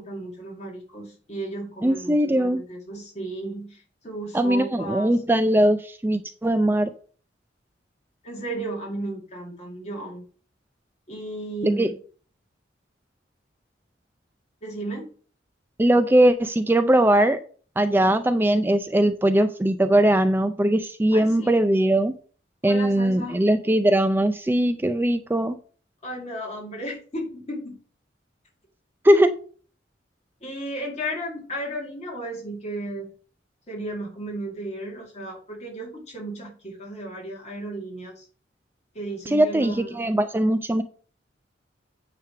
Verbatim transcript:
gustan mucho los mariscos y ellos ¿En comen mucho serio? entonces de eso sí, sus A mí no me sopas. gustan los bichos de mar. En serio, a mí me encantan, yo amo. Lo Y que, decime, lo que sí quiero probar allá también es el pollo frito coreano, porque ay siempre sí, veo con la en, salsa, en los K-dramas, sí, qué rico. ay me da hambre. ¿Y en qué aero- aerolínea voy a decir que sería más conveniente ir? O sea, porque yo escuché muchas quejas de varias aerolíneas que Sí, dicen ya que te dije que no, va a ser mucho mejor.